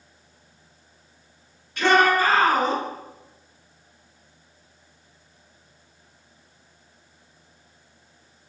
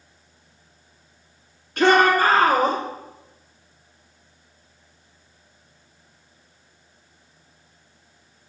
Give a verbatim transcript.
Carl!